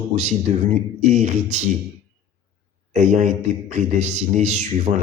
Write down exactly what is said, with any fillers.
aussi devenus héritiers, ayant été prédestinés suivant